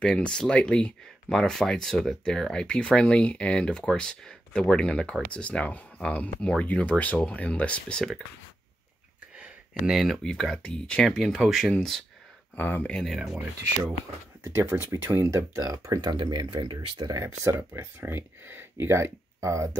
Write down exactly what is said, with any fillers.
been slightly modified so that they're I P friendly, and of course the wording on the cards is now um, more universal and less specific. And then we've got the champion potions, um, and then I wanted to show the difference between the, the print-on-demand vendors that I have set up with, right? You got uh,